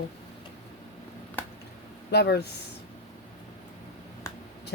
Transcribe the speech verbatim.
Lovers.